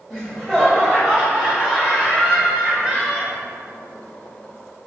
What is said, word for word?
(no speech)